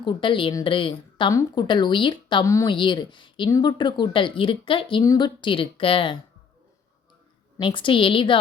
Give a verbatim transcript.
கூட்டல் என்று. தம் கூட்டல் உயிர் தம்முயிர். இன்புற்று கூட்டல் இருக்க இன்புற்றிருக்க. நெக்ஸ்ட் எளிதா